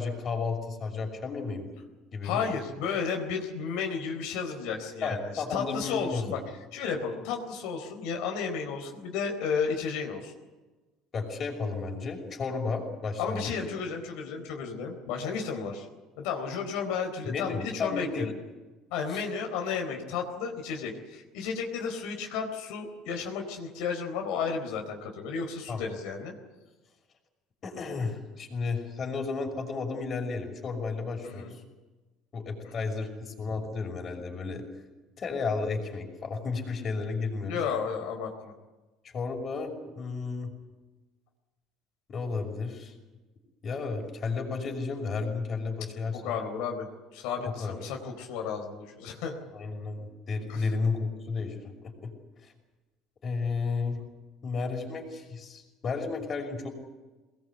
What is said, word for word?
Sadece kahvaltı, sadece akşam yemeği mi gibi? Hayır, böyle bir menü gibi bir şey hazırlayacaksın yani. Evet, tatlısı olsun bak. Şöyle yapalım. Tatlısı olsun, ya ana yemeğin olsun, bir de e, içeceğin olsun. Bak şey yapalım bence. Çorba başlangıç. Ama bir şey yap, çok özür dilerim, çok özür dilerim, çok özür dilerim. Başlangıçta mı var? Ha, tamam, şu çorba her türlü. Tamam, bir de çorba ekleyelim. Hayır, menü, ana yemek, tatlı, içecek. İçecekte de suyu çıkart, su yaşamak için ihtiyacım var. O ayrı bir zaten kategori. Yoksa su tamam deriz yani. Şimdi sen de o zaman adım adım ilerleyelim. Çorbayla başlıyoruz. Bu appetizer kısmını atlıyorum herhalde. Böyle tereyağlı ekmek falan gibi şeylere girmiyorum. Yok yok, abartma. Çorba hmm, ne olabilir? Ya kelle paça edeceğim de her gün kelle paça yersin. Çok ağır abi. Sabit sarımsak kokusu var ağzında düşünsene. Aynen öyle. Der, derinin kokusu değişir. ee, mercimek, mercimek her gün çok